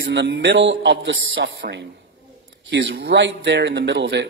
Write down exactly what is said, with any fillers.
He's in the middle of the suffering. He is right there in the middle of it.